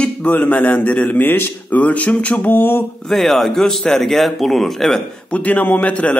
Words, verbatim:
eşit bölmelendirilmiş ölçüm çubuğu veya gösterge bulunur. Evet, bu dinamometreler